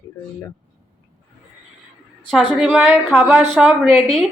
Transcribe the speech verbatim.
রইল। শাশুড়ি মায়ের খাবার সব রেডি।